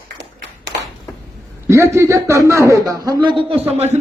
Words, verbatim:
ये चीजें करना होगा, हम लोगों को समझना